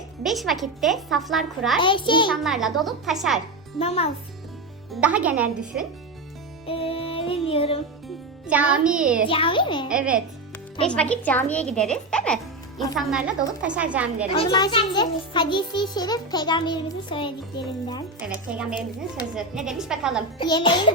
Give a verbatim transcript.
Beş vakitte saflar kurar, ee, şey, insanlarla dolup taşar. Namaz. Daha genel düşün. Ee, bilmiyorum. Cami. Cami mi? Evet. Tamam. Beş vakit camiye gideriz değil mi? İnsanlarla dolup taşar camilerimiz. O zaman şimdi hadis-i şerif peygamberimizin söylediklerinden. Evet, peygamberimizin sözü. Ne demiş bakalım? Yemeğin